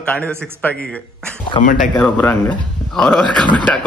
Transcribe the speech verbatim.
ಕಾಣಿದ six ಪ್ಯಾಕಿಗೆ comment ಹಾಕ್ಯಾರ ಒಬ್ರ ಹಂಗ ಅವ್ರವ್ರ ಕಮೆಂಟ್ ಹಾಕ